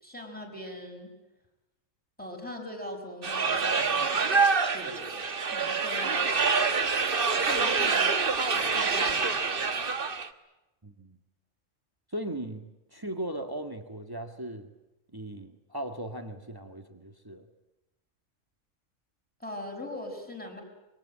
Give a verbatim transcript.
像那边，呃，它的最高峰。嗯，所以你去过的欧美国家是以澳洲和纽西兰为主，就是了。呃，如果是南半